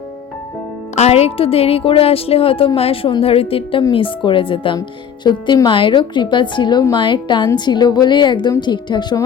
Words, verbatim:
আর একটু দেরি করে আসলে হয়তো মায়ের সন্ধ্যারতিটা মিস করে যেতাম। সত্যি মায়েরও কৃপা ছিল, মায়ের টান ছিল বলেই একদম ঠিকঠাক সময়